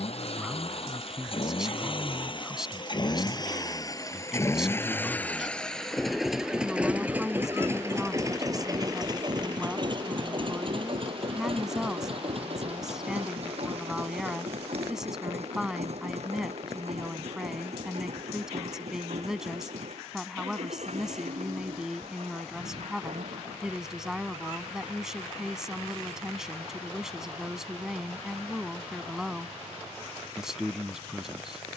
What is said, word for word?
small round in appearance is far more custom-faced and intrinsically large. Your Royal Highness did me the honor to say that if you wept when before you, Mademoiselle, said the princess, standing before La Valliere, this is very fine, I admit, to kneel and pray, and make a pretence of being religious, but however submissive you may be in your address to Heaven, it is desirable that you should pay some little attention to the wishes of those who reign and rule here below. He stood in his presence,